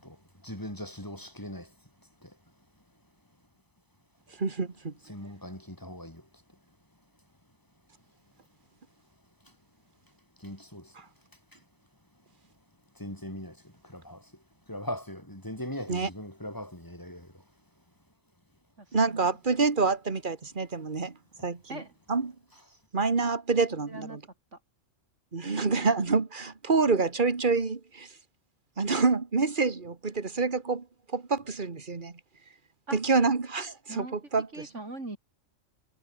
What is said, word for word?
自分じゃ指導しきれないっつって専門家に聞いた方がいいよっつって元気そうですね。全然見ないですけど、クラブハウスクラブハウス全然見ないけど、ね、自分がクラブハウスにいないだけだけど、なんかアップデートはあったみたいですね。でもね、最近あマイナーアップデートなんだろうけど、なんかあのポールがちょいちょいあのメッセージを送ってて、それがこうポップアップするんですよね。で今日なんかそうポップアップオンに